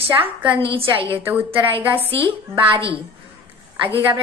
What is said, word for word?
करनी चाहिए। तो उत्तर आएगा सी, बारी। आगे का